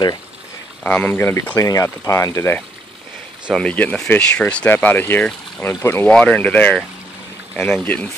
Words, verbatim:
Um, I'm going to be cleaning out the pond today. So I'm going to be getting the fish first step out of here. I'm going to be putting water into there and then getting